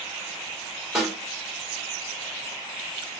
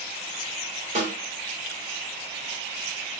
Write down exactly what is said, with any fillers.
(no speech)